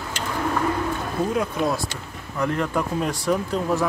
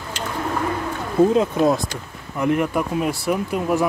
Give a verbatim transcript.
Pura crosta. Ali já está começando a ter um vazamento.